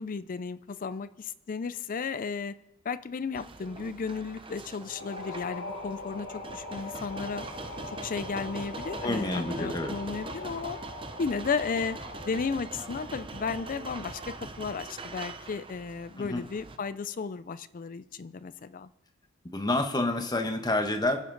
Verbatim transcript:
bir deneyim kazanmak istenirse, eee, belki benim yaptığım gibi gönüllülükle çalışılabilir. Yani, bu konforuna çok düşkün insanlara çok şey gelmeyebilir, eee, Olmayabilir, evet. olmayabilir ama yine de, eee, deneyim açısından tabii ki bende bambaşka kapılar açtı. Belki, eee, Hı hı. böyle bir faydası olur başkaları için de mesela. Bundan sonra mesela gene tercihler